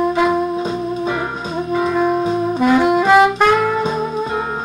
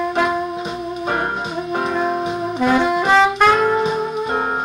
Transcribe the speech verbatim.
(no speech)